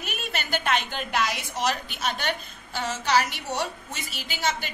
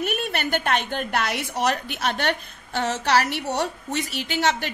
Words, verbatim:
Finally, when the tiger dies or the other uh, carnivore who is eating up the